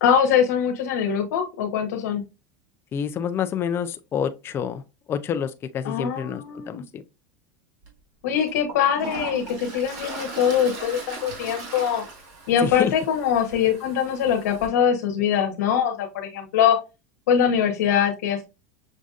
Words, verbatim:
Ah, o sea, ¿y son muchos en el grupo o cuántos son? Sí, somos más o menos ocho, ocho los que casi siempre nos Ah. juntamos, sí. Oye, qué padre, que te sigas viendo y todo después de tanto tiempo. Y aparte Sí. como seguir contándose lo que ha pasado de sus vidas, ¿no? O sea, por ejemplo, pues la universidad que es